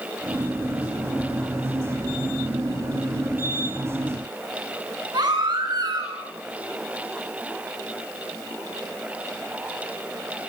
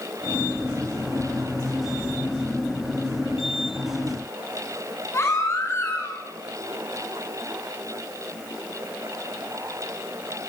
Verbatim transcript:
(no speech)